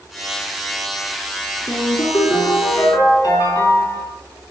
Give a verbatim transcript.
(no speech)